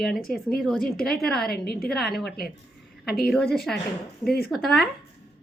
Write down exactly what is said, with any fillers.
బిర్యానీ చేసింది. ఈరోజు ఇంటికి అయితే రారండి, ఇంటికి రానివ్వట్లేదు. అంటే ఈరోజే స్టార్టింగ్. ఇంటికి తీసుకొస్తావా?